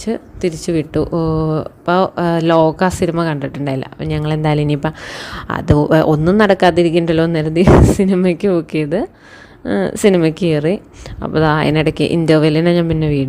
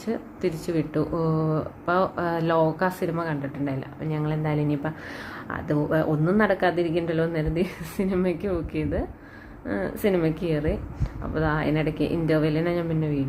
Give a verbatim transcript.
തിരിച്ചു വിട്ടു. അപ്പോൾ ലോക സിനിമ കണ്ടിട്ടുണ്ടായില്ല. അപ്പം ഞങ്ങൾ എന്തായാലും ഇനിയിപ്പം അത് ഒന്നും നടക്കാതിരിക്കണ്ടല്ലോ എന്നരുതി സിനിമയ്ക്ക് ബുക്ക് ചെയ്ത് സിനിമയ്ക്ക് കയറി. അപ്പോൾ അതിനിടയ്ക്ക് ഇൻ്റർവെല്ലിനെ ഞാൻ പിന്നെ വീഡിയോ